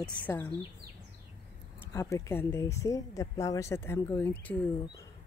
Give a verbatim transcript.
It's some African daisy. The flowers that I'm going to